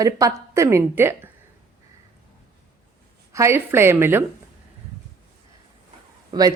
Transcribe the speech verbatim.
ഒരു പത്ത് minute high ഫ്ലെയിമിലും